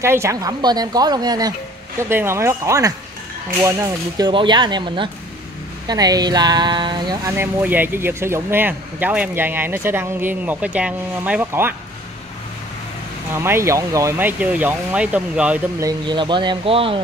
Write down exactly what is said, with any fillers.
Cái sản phẩm bên em có luôn nha anh em. Trước tiên là máy phát cỏ nè, không quên đó, mình chưa báo giá anh em mình nữa. Cái này là anh em mua về chỉ việc sử dụng thôi ha. Cháu em vài ngày nó sẽ đăng riêng một cái trang máy phát cỏ. À, máy dọn rồi, máy chưa dọn, máy tôm gời, tôm liền gì là bên em có